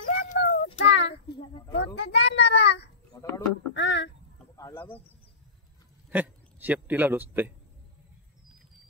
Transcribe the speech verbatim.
शेपटीला डोसतय.